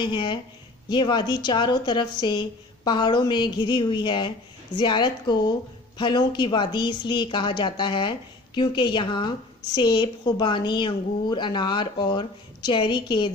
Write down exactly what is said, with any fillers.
है। ये वादी चारों तरफ से पहाड़ों में घिरी हुई है। ज़ियारत को फलों की वादी इसलिए कहा जाता है क्योंकि यहाँ सेब, खुबानी, अंगूर, अनार और चेरी के